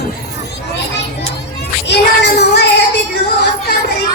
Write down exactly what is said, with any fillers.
ಇನ್ನೊಂದು